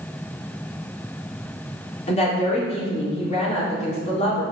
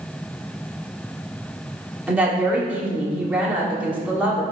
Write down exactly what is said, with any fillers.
And that very evening, he ran up against the lover.